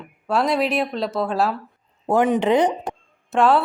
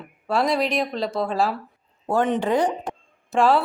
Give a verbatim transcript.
வாங்க வீடியோக்குள்ளே போகலாம். ஒன்று ப்ராவ